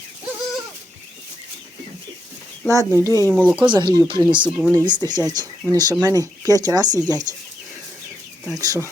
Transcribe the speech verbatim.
Ладно, йду я їм молоко загрію, принесу, бо вони їсти хочуть. Вони що в мене п'ять разів їдять. Так що